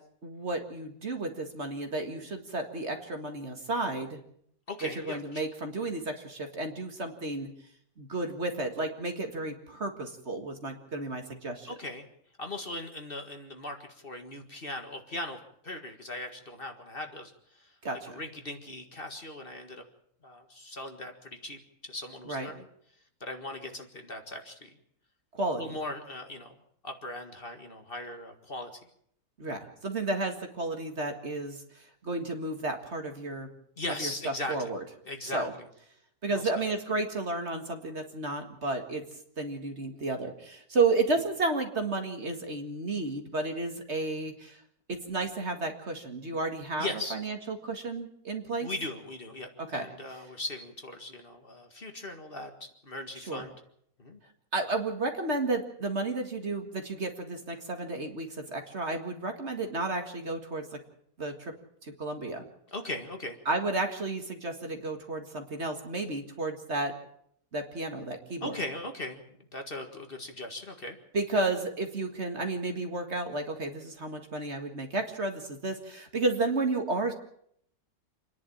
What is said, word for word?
what you do with this money, that you should set the extra money aside that Okay, you're yeah, going to for make sure. from doing these extra shift and do something good with it. Like make it very purposeful was my gonna be my suggestion. Okay. I'm also in, in the in the market for a new piano, or piano period, because I actually don't have one. I had this like a Gotcha. rinky-dinky Casio, and I ended up uh, selling that pretty cheap to someone who's Right. learning. But I want to get something that's actually a little Quality. more, uh, you know, upper end, high, you know, higher uh, quality. Yeah. Something that has the quality that is going to move that part of your of your Yes, stuff exactly, forward. So exactly. Well because I said. mean it's great to learn on something that's not, but it's then you do need the other. So it doesn't sound like the money is a need, but it is a it's nice to have that cushion. Do you already have a Yes, financial cushion in we place? do, we do, yeah. Okay. And uh, we're saving towards, you know, uh, future and all that, emergency Sure. fund. Hmm. I, I would recommend that the money that you do that you get for this next seven to eight weeks that's extra, I would recommend it not actually go towards the the trip to Colombia. Okay, okay. I would actually suggest that it go towards something else, maybe towards that that piano, that keyboard. Okay, okay. That's a g- good suggestion. Okay. Because if you can, I mean, maybe work out like, okay, this is how much money I would make extra. This is this. Because then when you are